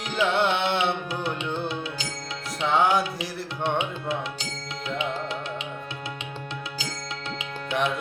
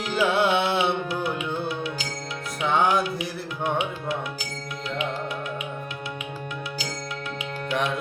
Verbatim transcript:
লাভ হলো সাধের ঘর ভাঙিয়া।